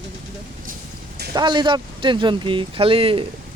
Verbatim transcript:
তাহলে তার টেনশন কি, খালি